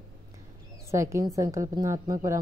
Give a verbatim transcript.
second संकल्पनात्मक